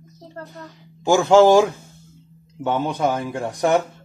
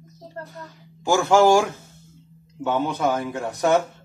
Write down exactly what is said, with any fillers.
Sí, papá. Por favor, vamos a engrasar